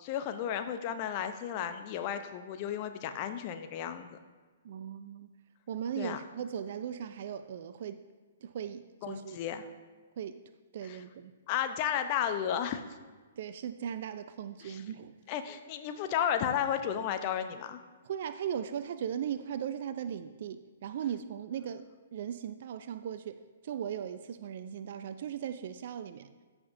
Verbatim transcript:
所以很多人会专门来新西兰野外徒步，就因为比较安全这个样子。哦，我们有时候走在路上还有鹅会会攻击，会对对对啊，加拿大鹅，对，是加拿大的空军。哎，你你不招惹它，它会主动来招惹你吗？会啊，它有时候它觉得那一块都是它的领地，然后你从那个人行道上过去，就我有一次从人行道上，就是在学校里面，